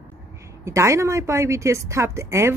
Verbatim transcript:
Dynamite Boy B T S topped every